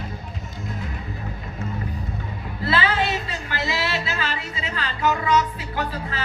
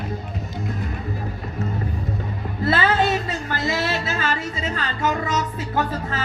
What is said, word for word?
และอีกหนึ่งหมายเลขนะคะที่จะได้ผ่านเข้ารอบสิบคนสุดท้าย